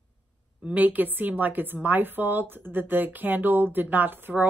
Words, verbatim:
make it seem like it's my fault that the candle did not throw